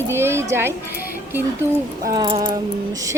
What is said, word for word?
দিয়েই যায়, কিন্তু সে